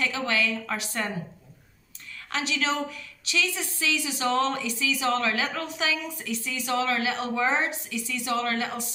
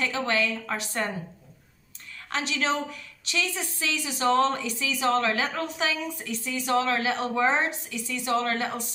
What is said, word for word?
take away our sin. And you know, Jesus sees us all. He sees all our little things. He sees all our little words. He sees all our little